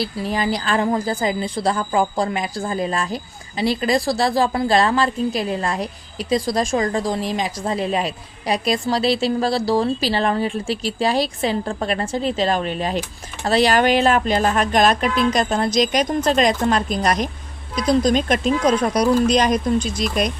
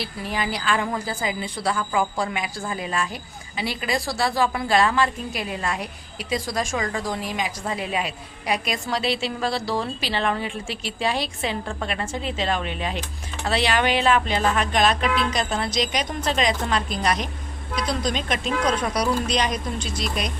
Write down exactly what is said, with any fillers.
नेकनी आणि आर्म होलच्या साईडने सुद्धा हा प्रॉपर मॅच झालेला आहे। आणि इकडे सुद्धा जो आपण गळा मार्किंग केलेला आहे इथे सुद्धा शोल्डर दोन्ही मॅच झालेले आहेत। या केसमध्ये इथे मी बघा दोन पिन लावून घेतले, ते किती आहे एक सेंटर पकडण्यासाठी इथे लावलेले आहे। आता या वेळेला आपल्याला हा गळा कटिंग करताना जे काही तुमचं गळ्याचं मार्किंग आहे तिथून तुम्ही कटिंग करू शकता। रुंदी आहे तुमची जी काही